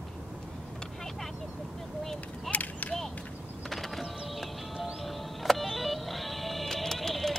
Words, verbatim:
I practice with Big Lynn every day.